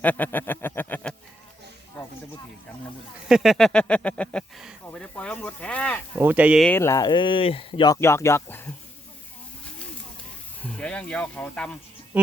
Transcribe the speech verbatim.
บอกเป็นตะบุถีกันนะบุญบอกไปได้ปล่อยตำรวจแท้โอ้ใจเย็นล่ะเอ้ยหยอกหยอกหยอกเดี๋ยวอย่างเดียวเขาตำ